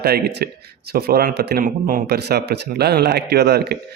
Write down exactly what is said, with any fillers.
ஆகிடுச்சு. ஸோ ஃப்ளோரான் பற்றி நமக்கு ஒன்றும் பெருசாக பிரச்சனை இல்லை, நல்லா ஆக்டிவாக தான் இருக்குது.